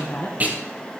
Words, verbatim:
back.